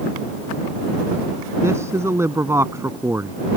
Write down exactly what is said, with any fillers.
This is a LibriVox recording.